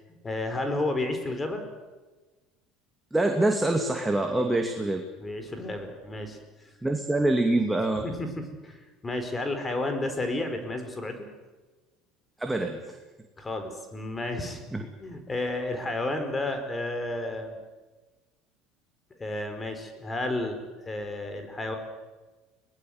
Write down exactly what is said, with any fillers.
آه، هل هو بيعيش في الغابة؟ ده ده السؤال الصح بقى، اه بيعيش في الغابة. بيعيش في الغابة، ماشي. ده السؤال اللي يجيب بقى اه. ماشي، هل الحيوان ده سريع بيتميز بسرعته؟ ابدا. خالص، ماشي. آه، الحيوان ده آه، آه، ماشي، هل آه، الحيوان